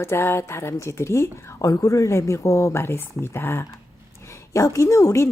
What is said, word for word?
여자 다람쥐들이 얼굴을 내밀고 말했습니다. 여기는 우리